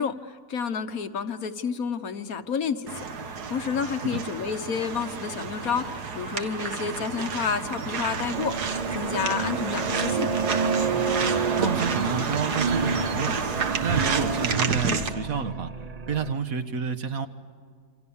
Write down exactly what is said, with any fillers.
重，这样呢可以帮他在轻松的环境下多练几次。同时呢，还可以准备一些忘词的小妙招，比如说用一些家乡话、俏皮话带过，增加安全感和自信。那如果是他在学校的话，被他同学觉得家乡